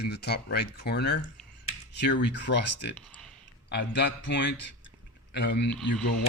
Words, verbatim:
in the top right corner. Here we crossed it. At that point, um, you go